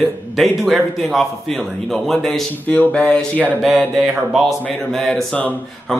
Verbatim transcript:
They do everything off of feeling. You know, one day she feel bad, she had a bad day, her boss made her mad or something, her